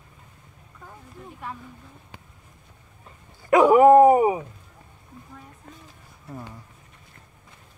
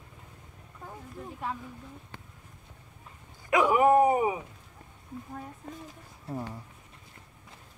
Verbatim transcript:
যদি কামড় দেয় ও ভয় আছে না? হ্যাঁ